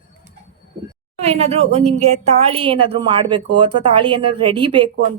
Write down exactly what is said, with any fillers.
ಏನಾದ್ರು ನಿಮ್ಗೆ ತಾಳಿ ಏನಾದ್ರು ಮಾಡ್ಬೇಕು ಅಥವಾ ತಾಳಿ ಏನಾದ್ರು ರೆಡಿ ಬೇಕು ಅಂತ